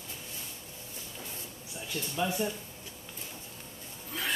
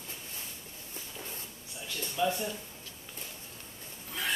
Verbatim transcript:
Side chest and bicep.